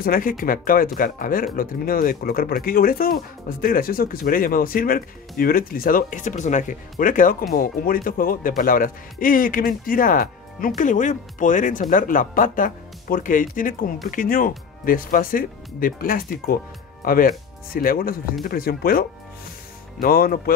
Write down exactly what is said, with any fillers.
personajes que me acaba de tocar. A ver, lo termino de colocar por aquí. Hubiera estado bastante gracioso que se hubiera llamado Silver y hubiera utilizado este personaje. Hubiera quedado como un bonito juego de palabras. ¡Eh, qué mentira! Nunca le voy a poder ensamblar la pata porque ahí tiene como un pequeño desfase de plástico. A ver, si le hago la suficiente presión, ¿puedo? No, no puedo.